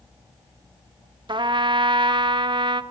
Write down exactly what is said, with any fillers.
(no speech)